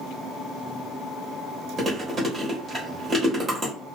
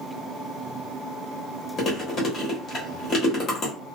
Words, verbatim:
(no speech)